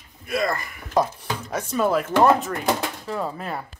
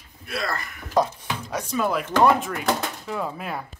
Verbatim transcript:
Yeah. Oh, I smell like laundry. Oh, man.